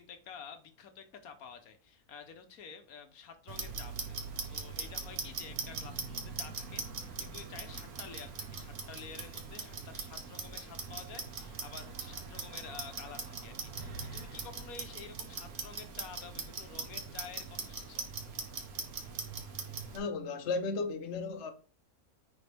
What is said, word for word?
একটা বিখ্যাত একটা চা পাওয়া যায়, যেটা হচ্ছে সাত রঙের চা বলে। তো এইটা হয় কি যে একটা গ্লাসের মধ্যে চা থাকে, কিন্তু এই চায়ের সাতটা লেয়ার থাকে, সাতটা লেয়ারের মধ্যে সাতটা সাত রকমের স্বাদ পাওয়া যায়, আবার হচ্ছে সাত রকমের কালার থাকে আর কি। তুমি কি কখনো এই এইরকম সাত রঙের চা বা বিভিন্ন রঙের চায়ের কথা শুনছো? না বন্ধু, আসলে আমি তো বিভিন্ন